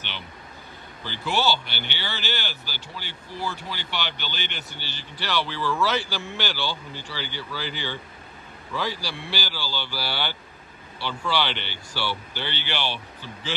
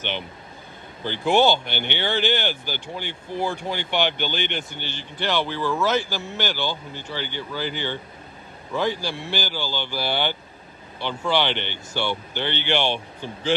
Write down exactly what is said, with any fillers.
So pretty cool. And here it is, the twenty-four twenty-five Deletus, and as you can tell, we were right in the middle. Let me try to get right here, right in the middle of that on Friday. So there you go, some good